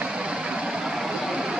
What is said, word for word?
(no speech)